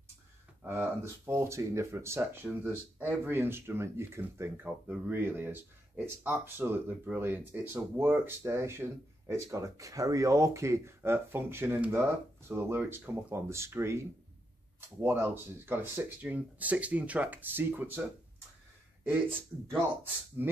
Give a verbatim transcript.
Uh, and there's fourteen different sections. There's every instrument you can think of. There really is. It's absolutely brilliant. It's a workstation. It's got a karaoke uh, function in there, so the lyrics come up on the screen. What else is it? It's got a sixteen track sequencer. It's got